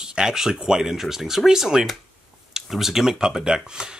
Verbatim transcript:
actually quite interesting. So recently, there was a gimmick puppet deck